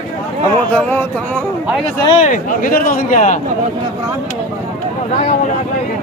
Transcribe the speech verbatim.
থামো থামো থামো আগে গেছে ভিতরে তো